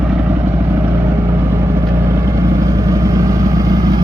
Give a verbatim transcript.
(no speech)